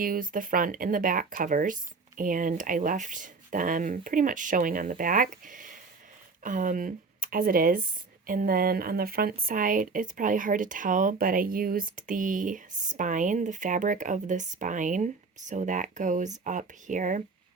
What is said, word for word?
use the front and the back covers, and I left them pretty much showing on the back um, as it is. And then on the front side, it's probably hard to tell, but I used the spine, the fabric of the spine, so that goes up here.